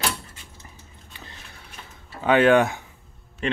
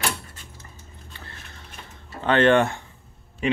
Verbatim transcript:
I, uh,